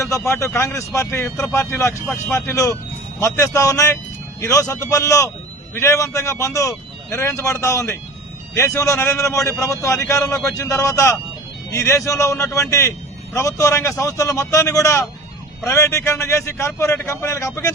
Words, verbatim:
తో పాటు కాంగ్రెస్ పార్టీ ఇతర పార్టీలు అఖిలపక్ష పార్టీలు మద్దతిస్తా ఉన్నాయి. ఈ రోజు సత్తుపల్లిలో విజయవంతంగా బంద్ నిర్వహించబడతా ఉంది. దేశంలో నరేంద్ర మోడీ ప్రభుత్వం అధికారంలోకి వచ్చిన తర్వాత ఈ దేశంలో ఉన్నటువంటి ప్రభుత్వ రంగ సంస్థల మొత్తాన్ని కూడా ప్రైవేటీకరణ చేసి కార్పొరేట్ కంపెనీలకు అప్పగించారు.